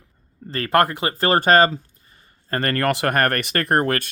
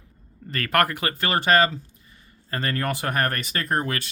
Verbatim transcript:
the pocket clip filler tab, and then you also have a sticker which